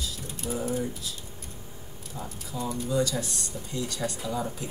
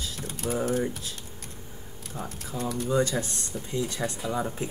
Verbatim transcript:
The Verge dot com. Verge has the page has a lot of